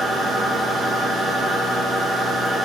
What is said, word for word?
(no speech)